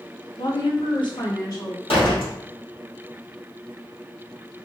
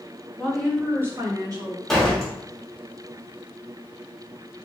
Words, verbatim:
While the Emperor's financial